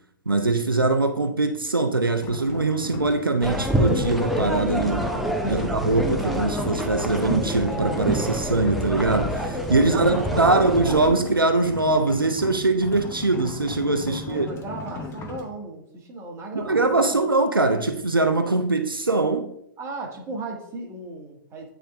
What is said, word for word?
Mas eles fizeram uma competição, tá ligado? As pessoas morriam simbolicamente quando tinha uma parada na roupa, como se fosse estivesse levando um tiro para parecer sangue, tá ligado? E eles adaptaram os jogos, criaram os novos. Esse eu achei divertido. Você chegou a assistir ele? Não, assisti não. Na gravação... Na gravação não, cara. Tipo, fizeram uma competição. Ah, tipo um hide... um